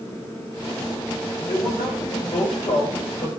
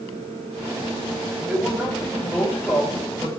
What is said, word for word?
Segunda, dos,